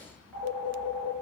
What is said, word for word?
(no speech)